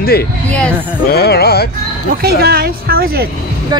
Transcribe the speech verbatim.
Yes. All right. Okay, guys, how is it? Good.